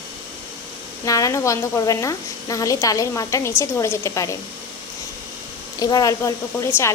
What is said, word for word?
নাড়ানো বন্ধ করবেন না, নাহলে তালের মারটা নিচে ধরে যেতে পারে। এবার অল্প অল্প করে চাল